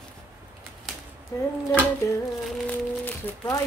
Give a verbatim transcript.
Dun, dun, dun, dun. Surprise!